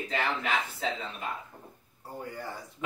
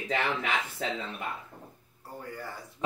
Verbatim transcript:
Down, mattress set it on the bottom. Oh yeah.